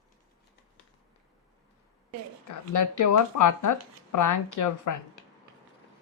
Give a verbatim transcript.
Let your partner prank your friend.